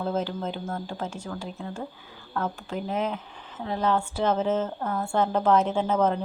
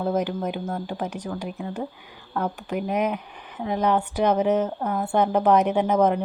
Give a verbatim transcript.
നമ്മൾ വരും വരും എന്ന് പറഞ്ഞിട്ട് പറ്റിച്ചുകൊണ്ടിരിക്കുന്നത്. അപ്പോൾ പിന്നെ ലാസ്റ്റ് അവർ സാറിൻ്റെ ഭാര്യ തന്നെ പറഞ്ഞു